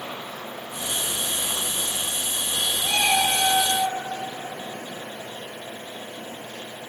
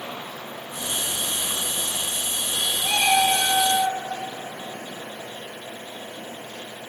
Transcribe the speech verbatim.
(no speech)